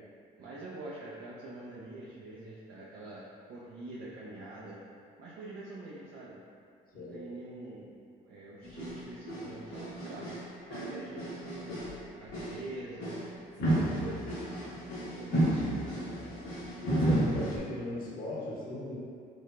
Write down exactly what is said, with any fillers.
Mas eu gosto, cara. Final de semana ali, às vezes, dá aquela corrida, caminhada. Mas por diversão mesmo, sabe? Não tem Sei. nenhum é, objetivo específico na vida, não, sabe? É diversão, natureza, essas coisas. Você pratica nenhum esporte assim?